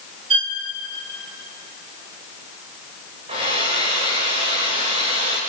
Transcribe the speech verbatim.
(no speech)